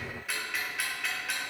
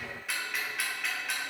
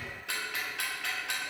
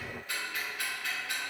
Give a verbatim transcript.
(no speech)